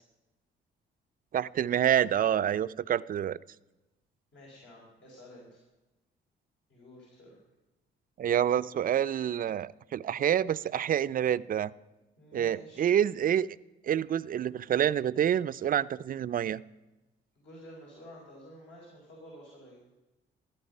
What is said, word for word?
تحت المهاد، اه ايوه افتكرت دلوقتي. ماشي يا عم، اسأل انت. يور تيرن. يلا سؤال آه، في الأحياء، بس أحياء النبات بقى. آه، ماشي. ايه إز- ايه إيه الجزء اللي في الخلايا النباتية المسؤول عن تخزين المية؟ الجزء المسؤول عن تخزين الماء اسمه الفجوة الوصلية.